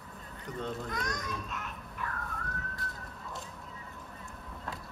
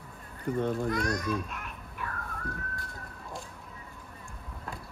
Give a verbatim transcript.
这个那个是。